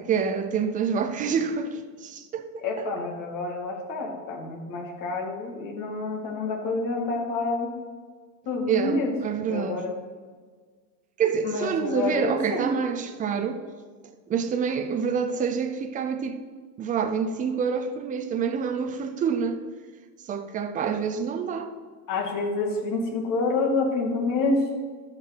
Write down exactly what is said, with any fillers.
Que era o tempo das vacas gordas. É pá, mas agora lá está, está muito mais caro e não, já não dá para jantar lá todos os Yeah, meses. é verdade. Agora, Quer dizer, se mas formos a agora ver, não ok, está sei. mais caro, mas também a verdade seja que ficava tipo, vá, vinte e cinco euros por mês, também não é uma fortuna. Só que, pá, às vezes não dá. Às vezes esses vinte e cinco euros ao fim do mês